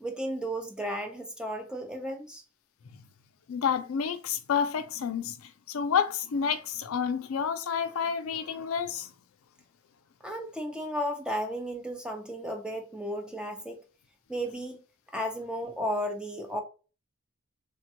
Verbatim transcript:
within those grand historical events. That makes perfect sense. So, what's next on your sci fi reading list? I'm thinking of diving into something a bit more classic, maybe Asimov or the